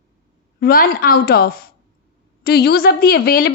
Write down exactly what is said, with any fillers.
Run out of. To use up the available